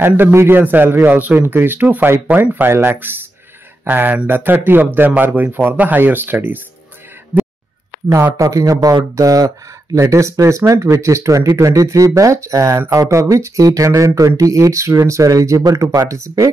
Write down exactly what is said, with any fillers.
and the median salary also increased to five point five lakhs, and thirty of them are going for the higher studies. Now talking about the latest placement, which is twenty twenty-three batch, and out of which eight hundred twenty-eight students were eligible to participate,